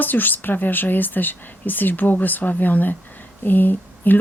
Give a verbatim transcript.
już sprawia, że jesteś, jesteś błogosławiony i